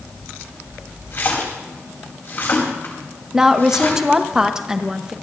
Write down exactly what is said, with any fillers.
Now return to one part and one fifth.